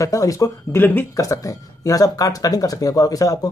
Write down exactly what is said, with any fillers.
सकता है और इसको डिलीट भी कर सकते हैं। यहाँ से आप काट कटिंग कर सकते हैं। ऐसा आपको